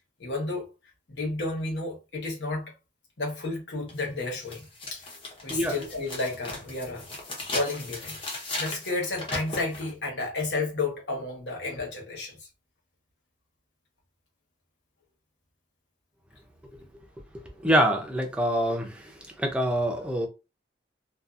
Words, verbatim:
even though deep down we know it is not the full truth that they are showing. We Yeah, still feel like uh, we are uh, falling behind. This creates an anxiety and uh, a self-doubt among the younger generations. yeah, like uh, like uh, uh